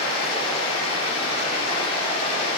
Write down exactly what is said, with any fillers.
(no speech)